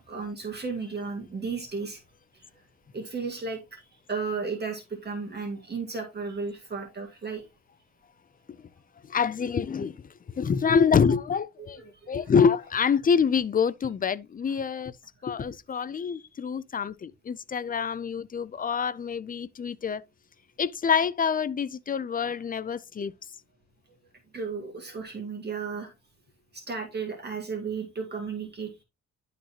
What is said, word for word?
on social media these days, it feels like uh, it has become an inseparable part of life. Absolutely. From the moment we wake up until we go to bed, we are scro- scrolling through something Instagram, YouTube, or maybe Twitter. It's like our digital world never sleeps. True, social media started as a way to communicate